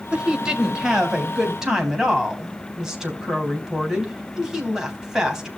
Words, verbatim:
But he didn't have a good time at all, Mister Crow reported, and he left faster